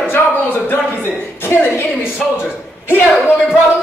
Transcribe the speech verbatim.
jawbones of donkeys and killing enemy soldiers. He had a woman problem.